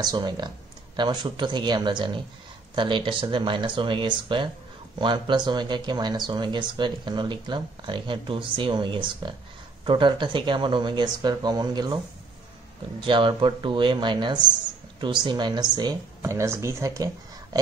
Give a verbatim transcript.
Plus omega, এটা আমার সূত্র থেকে আমরা জানি। তাহলে এটার সাথে minus omega square, one plus ওমেগাকে minus omega square এখানেও লিখলাম, আর এখানে টু সি ওমেগা স্কোয়ার। টোটালটা থেকে আমার ওমেগা স্কোয়ার কমন গেল, যাওয়ার পর টু এ মাইনাস টু সি মাইনাস এ মাইনাস বি থাকে।